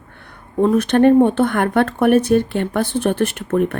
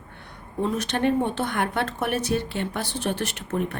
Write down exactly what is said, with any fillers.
অনুষ্ঠানের মতো হার্ভার্ড কলেজের ক্যাম্পাসও যথেষ্ট পরিমাণ